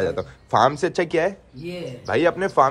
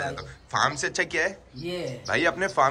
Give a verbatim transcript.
farm से अच्छा क्या है ये भाई, अपने फार्म